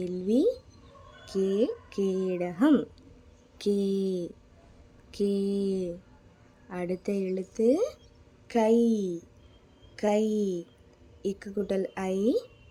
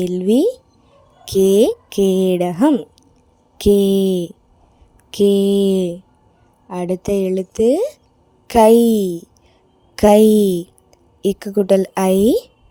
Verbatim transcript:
கேள்வி. K கேடகம். K K. அடுத்த எழுத்து கை. கை. இக்கு கூட்டல் ஐ